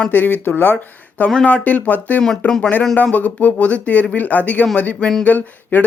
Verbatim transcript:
தெரிவித்துள்ளார். தமிழ்நாட்டில் பத்து மற்றும் பனிரெண்டாம் வகுப்பு பொதுத் தேர்வில் அதிக மதிப்பெண்கள் எடுத்து